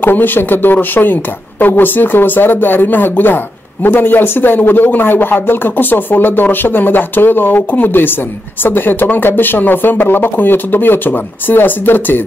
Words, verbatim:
komishanka doorashooyinka og wasiirka wasaaradda arrimaha gudaha mudan yaal sida aynu wada ognahay waxaa dalka ku soo foolay doorashada madaxtooyada oo ku mudaysan saddex iyo tobanka bisha November laba kun iyo toddoba iyo toban sidaas darteed